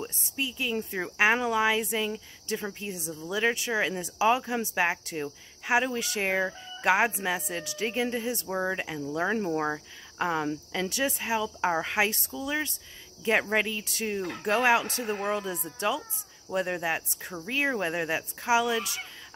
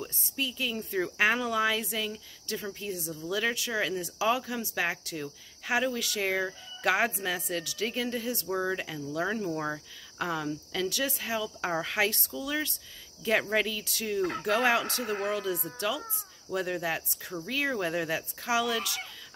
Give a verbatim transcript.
speaking, through analyzing different pieces of literature, and this all comes back to how do we share God's message, dig into His Word, and learn more, um, and just help our high schoolers get ready to go out into the world as adults, whether that's career, whether that's college,